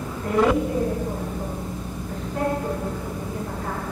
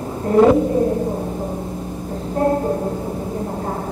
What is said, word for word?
e entro nel mondo, lo specchio del suo primo passato